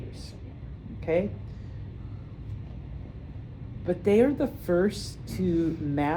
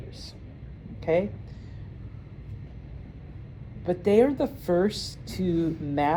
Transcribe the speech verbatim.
okay? But they are the first to map